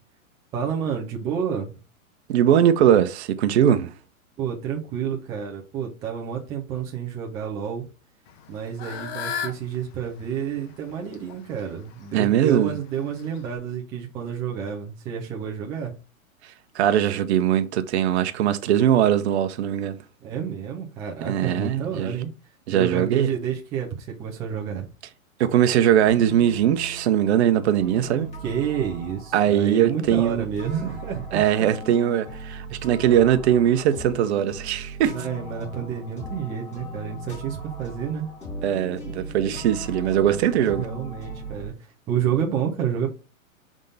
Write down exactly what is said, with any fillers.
Fala, mano, de boa? De boa, Nicolas. E contigo? Pô, tranquilo, cara. Pô, tava mó tempão sem jogar LOL, mas aí baixei esses dias pra ver e tá maneirinho, cara. É Deu, deu mesmo? umas, deu umas lembradas aqui de quando eu jogava. Você já chegou a jogar? Cara, já joguei muito. Tenho acho que umas três mil horas no LoL, se eu não me engano. É mesmo? Caraca, é É, muita hora, já, hein? já Você joga desde, joguei. desde que época você começou a jogar? Eu comecei a jogar em dois mil e vinte, se eu não me engano, ali na pandemia, sabe? Que isso, Aí aí é eu muita hora tenho. mesmo. É, eu tenho. Acho que naquele ano eu tenho mil e setecentas horas. Ai, mas na pandemia não tem jeito, né, cara? A gente só tinha isso pra fazer, né? É, foi difícil ali, mas eu gostei do jogo. Realmente, cara. O jogo é bom, cara. O jogo